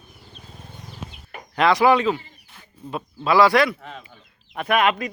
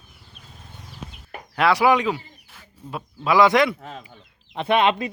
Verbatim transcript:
হ্যাঁ, আসসালামু আলাইকুম। ভালো আছেন? হ্যাঁ, ভালো। আচ্ছা, আপনি